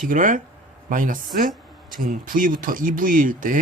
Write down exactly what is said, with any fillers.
인티그럴 마이너스 지금 V부터 이 브이일 때